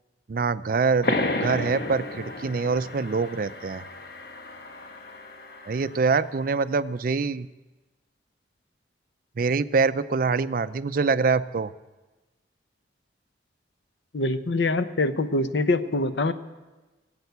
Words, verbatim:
ना घर घर है पर खिड़की नहीं और उसमें लोग रहते हैं। भाई ये तो यार तूने मतलब मुझे ही मेरे ही पैर पे कुल्हाड़ी मार दी मुझे लग रहा है अब तो। बिल्कुल यार, तेरे को पूछनी थी, अब तू बता।